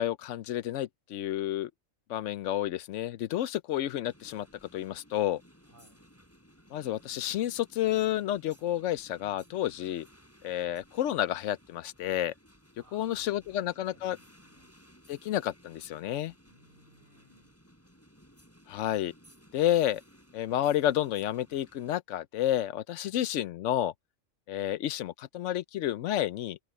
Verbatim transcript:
いを感じれてないっていう場面が多いですね。で、どうしてこういう風になってしまったかと言いますと、はい。まず私、新卒の旅行会社が当時、ええ、コロナが流行ってまして、旅行の仕事がなかなかできなかったんですよね。うーん。はい。で、え、周りがどんどん辞めていく中で、私自身の、ええ、意志も固まりきる前に